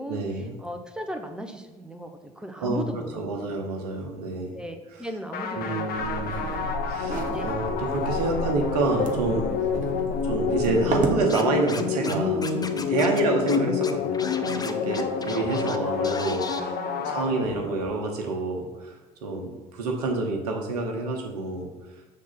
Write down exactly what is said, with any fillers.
네. 어 투자자를 만나실 수도 있는 거거든요. 그건 어 아무도 그렇죠. 몰랐거든요. 맞아요, 맞아요. 네. 네. 그때는 아무도 몰랐고 이제 또 그렇게 생각하니까 좀 좀 이제 한국에 남아 있는 자체가 대안이라고 생각을 했었거든요. 이렇게 대비해서 아무래도 상황이나 이런 거 여러 가지로 좀 부족한 점이 있다고 생각을 해 가지고